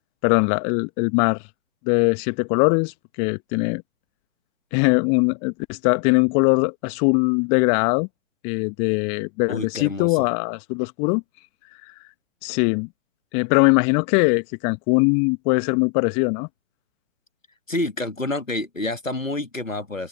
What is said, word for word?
perdón, la- el, el mar de siete colores, porque tiene, eh, un, está, tiene un color azul degradado, eh, de Uy, qué verdecito hermoso. a azul oscuro. Sí, eh, pero me imagino que, que Cancún puede ser muy parecido, ¿no? Sí, Cancún, aunque ya está muy quemado por